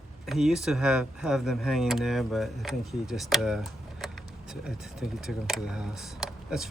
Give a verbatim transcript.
He used to have have them hanging there, but I think he just uh, t I think he took them to the house.